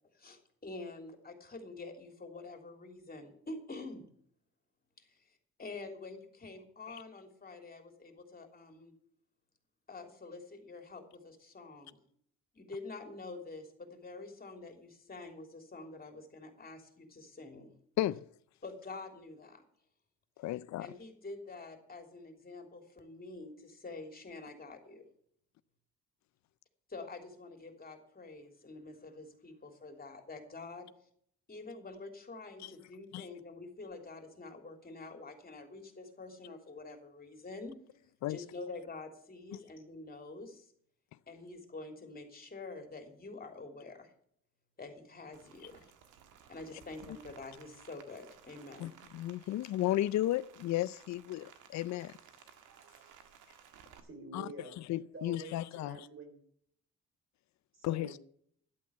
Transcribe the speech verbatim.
and I couldn't get you for whatever reason. And when you came on on Friday, I was able to um, uh, solicit your help with a song. You did not know this, but the very song that you sang was the song that I was going to ask you to sing. Mm. But God knew that. Praise God. And he did that as an example for me to say, Shan, I got you. So I just want to give God praise in the midst of his people for that. That God, even when we're trying to do things and we feel like God is not working out, why can't I reach this person or for whatever reason, praise just know that God sees and he knows. And he's going to make sure that you are aware that he has you. And I just thank him for that. He's so good. Amen. Mm-hmm. Won't he do it? Yes, he will. Amen. Honored to be used by God. Go ahead.